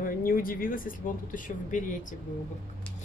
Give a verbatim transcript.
Не удивилась, если бы он тут еще в берете был бы.